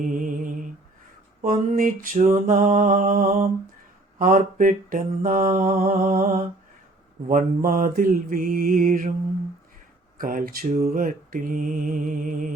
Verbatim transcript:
ഒന്നിച്ചു നാം ആർപ്പെട്ടെന്ന വന്മതിൽ വീഴും കാൽച്ചുവട്ടിൽ